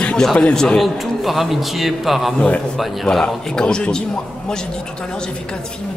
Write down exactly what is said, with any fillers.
Il n'y a pas d'intérêt. Avant tout par amitié, par amour ouais. pour Bagnères. Voilà. Et quand je dis, moi, moi j'ai dit tout à l'heure, j'ai fait quatre films